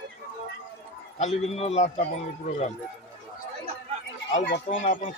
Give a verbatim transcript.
କାଲି ଦିନର ଲାଷ୍ଟ ଆପଣଙ୍କ ପ୍ରୋଗ୍ରାମ ଆଉ ବର୍ତ୍ତମାନ ଆପଣ